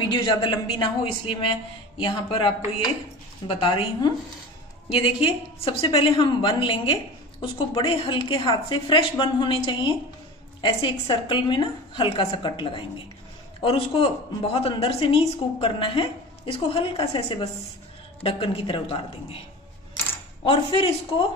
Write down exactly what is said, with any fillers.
Video ज़्यादा लंबी ना हो इसलिए मैं यहाँ पर आपको ये बता रही हूँ। ये देखिए, सबसे पहले हम बन लेंगे, उसको बड़े हल्के हाथ से, फ्रेश बन होने चाहिए, ऐसे एक सर्कल में ना हल्का सा कट लगाएंगे और उसको बहुत अंदर से नहीं स्कूप करना है, इसको हल्का सा ऐसे बस ढक्कन की तरह उतार देंगे और फिर इसको